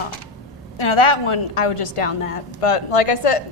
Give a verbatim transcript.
You know, that one, I would just down that. But like I said,